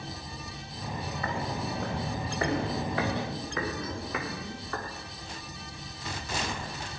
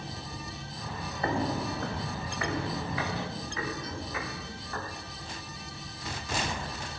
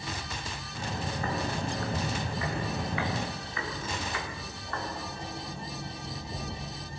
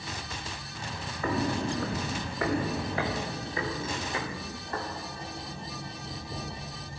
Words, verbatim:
(no speech)